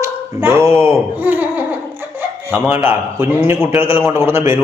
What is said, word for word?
അമ്മ കണ്ട കുഞ്ഞു കുട്ടികൾക്കെല്ലാം കൊണ്ട് കൊടുക്കുന്ന ബലൂൺ